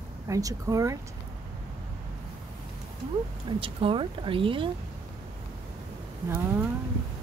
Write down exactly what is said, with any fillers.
Aren't you cold? Hmm? Aren't you cold? Are you? No.